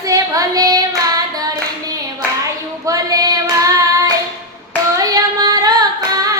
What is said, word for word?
ભલે વાદળીને વાયુ ભલે વાય તોય અમારો